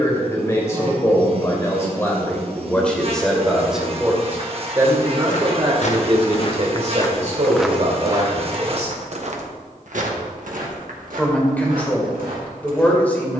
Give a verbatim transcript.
had been made so bold by Nell's flattery, what she had said about his importance, that he did not feel that it would be able to take a second story about the Lackman case. Ferment control. The word is even